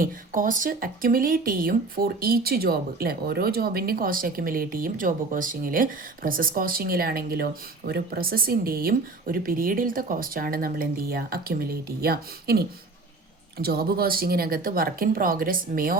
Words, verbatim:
Cost accumulate ചെയ്യും for each job അല്ലേ, ഓരോ ജോബിൻ്റെയും കോസ്റ്റ് അക്യുമുലേറ്റ് ചെയ്യും ജോബ് കോസ്റ്റിങ്ങിൽ. പ്രോസസ് കോസ്റ്റിങ്ങിലാണെങ്കിലോ ഓരോ പ്രോസസ്സിൻ്റെയും ഒരു പീരീഡിലത്തെ കോസ്റ്റാണ് നമ്മൾ എന്ത് ചെയ്യുക, അക്യുമുലേറ്റ് ചെയ്യുക. ഇനി job കോസ്റ്റിങ്ങിനകത്ത് work in progress may